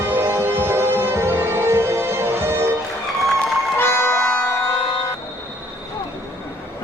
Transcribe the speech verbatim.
(no speech)